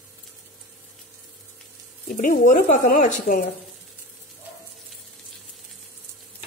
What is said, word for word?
இப்படி ஒரு பக்கமா வச்சுக்கோங்க.